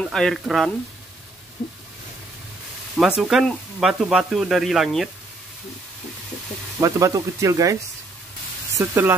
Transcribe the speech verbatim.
air keran, masukkan batu-batu dari langit, batu-batu kecil guys. Setelah